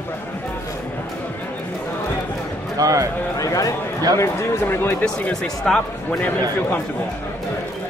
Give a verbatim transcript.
All right. You got it? Yeah. What I'm going to do is I'm going to go like this. So you're going to say stop whenever you feel comfortable.